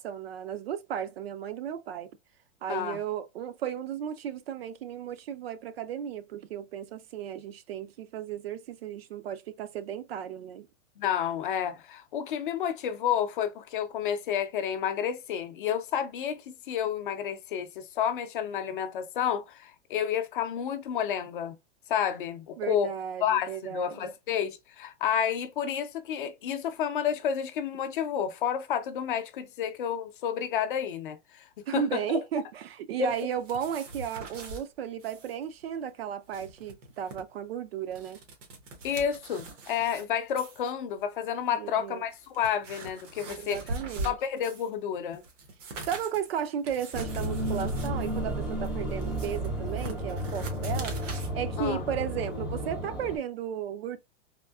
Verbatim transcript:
São na, nas duas partes, da minha mãe e do meu pai. Aí tá. eu um, foi um dos motivos também que me motivou a ir pra academia, porque eu penso assim, é, a gente tem que fazer exercício, a gente não pode ficar sedentário, né? Não, é. O que me motivou foi porque eu comecei a querer emagrecer. E eu sabia que se eu emagrecesse só mexendo na alimentação, eu ia ficar muito molenga, sabe? O corpo Verdade, flácido, a verdade. flacidez. Aí, por isso que isso foi uma das coisas que me motivou. Fora o fato do médico dizer que eu sou obrigada a ir, né? Também. E aí o bom é que a- o músculo ele vai preenchendo aquela parte que tava com a gordura, né? Isso, é, vai trocando, vai fazendo uma troca Uhum, mais suave, né? Do que você só exatamente. perder gordura. Sabe uma coisa que eu acho interessante da musculação, e quando a pessoa tá perdendo peso também, que é o foco dela, é que, Ah, por exemplo, você tá perdendo